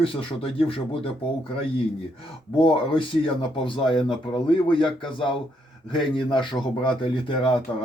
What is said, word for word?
Що тоді вже буде по Україні, бо Росія наповзає на проливи, як казав геній нашого брата-літератора.